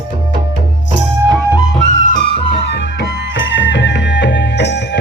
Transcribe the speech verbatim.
(no speech)